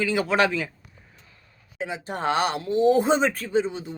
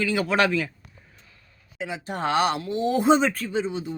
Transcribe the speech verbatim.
நீங்கள் போடாதீங்க. நச்சா அமோக வெற்றி பெறுவது